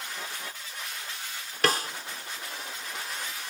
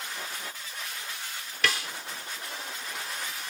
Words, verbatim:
(no speech)